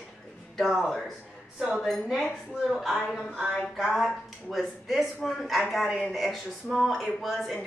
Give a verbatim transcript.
dollars. So the next little item I got was this one. I got it in the extra small. It was in